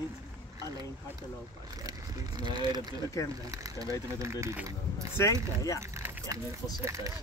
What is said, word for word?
Niet alleen hard lopen als je ergens niet nee, dat bekend bent. Kan je beter met een buddy doen dan. Uh, Zeker, ja. In ieder geval zeggen.